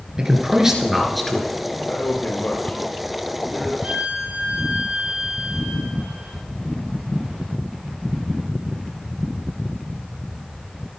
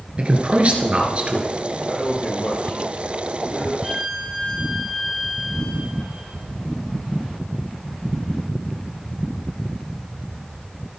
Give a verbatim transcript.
I can price the knots to it.